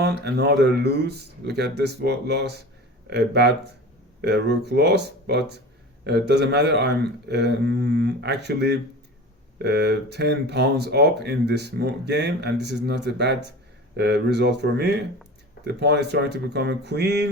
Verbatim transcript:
Another lose. Look at this loss, a bad uh, rook loss, but it uh, doesn't matter. I'm um, actually uh, ten pounds up in this game, and this is not a bad uh, result for me. The pawn is trying to become a queen.